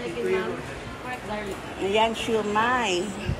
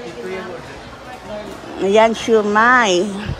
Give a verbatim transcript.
Ayan, siumay.